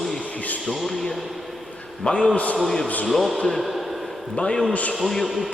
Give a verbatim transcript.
swoje historie, mają swoje wzloty, mają swoje upadki.